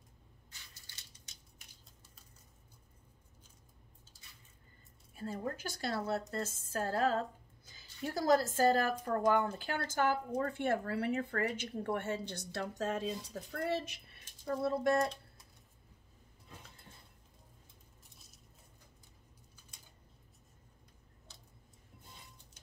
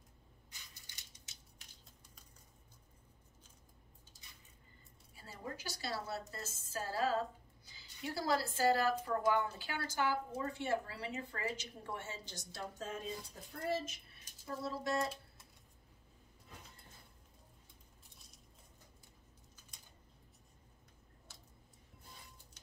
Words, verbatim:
And then we're just going to let this set up. You can let it set up for a while on the countertop, or if you have room in your fridge, you can go ahead and just dump that into the fridge for a little bit.